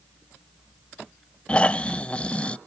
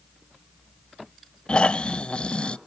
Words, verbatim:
(no speech)